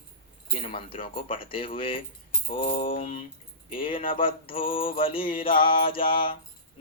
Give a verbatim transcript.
इन मंत्रों को पढ़ते हुए ओम येन बद्धो बलिराजा